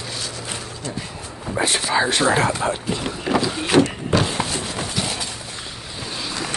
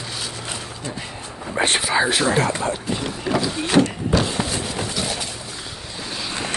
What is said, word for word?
I bet your fire's right up, bud.